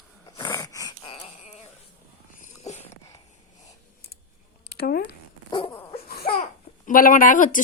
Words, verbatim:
বল আমার রাগ হচ্ছে